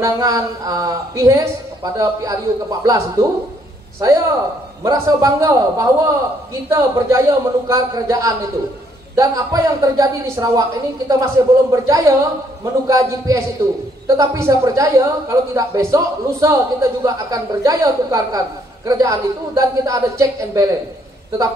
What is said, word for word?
Kemenangan uh, P H pada P R U ke empat belas itu, saya merasa bangga bahawa kita berjaya menukar kerajaan itu. Dan apa yang terjadi di Sarawak ini, kita masih belum berjaya menukar G P S itu. Tetapi saya percaya kalau tidak besok, lusa kita juga akan berjaya tukarkan kerajaan itu dan kita ada check and balance. Tetapi